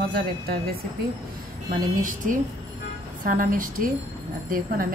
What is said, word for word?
মজার একটা রেসিপি, মানে মিষ্টি, ছানা মিষ্টি। দেখুন আমি